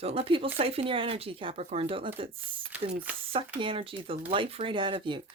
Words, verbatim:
Don't let people siphon your energy, Capricorn. Don't let that them suck the energy, the life right out of you.